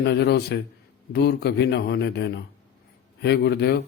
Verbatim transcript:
नज़रों से दूर कभी न होने देना। हे गुरुदेव,